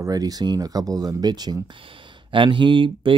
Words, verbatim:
Already seen a couple of them bitching. And he basically